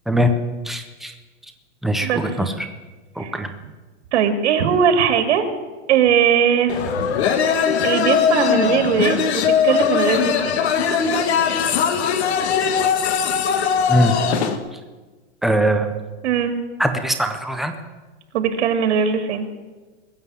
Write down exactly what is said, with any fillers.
تمام. ماشي، بس. وجهة نظر. اوكي. طيب ايه هو الحاجة آه اللي بيسمع من غير ودان وبيتكلم من غير لسان؟ مم. آه. مم. حد بيسمع من غير ودان وبيتكلم من غير لسان.